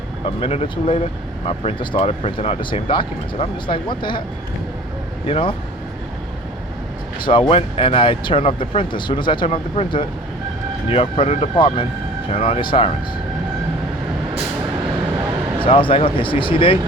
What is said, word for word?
A minute or two later, my printer started printing out the same documents. And I'm just like, what the heck? You know? So I went and I turned off the printer. As soon as I turned off the printer, New York Credit Department turned on the sirens. So I was like, okay, C C D,